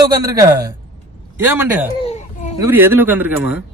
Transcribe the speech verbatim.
உட்காந்துருக்க ஏமாண்டியா இவரு எதுல உட்காந்துருக்காமா?